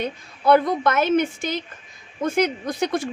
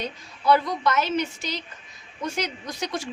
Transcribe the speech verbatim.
और वो by mistake उसे उससे कुछ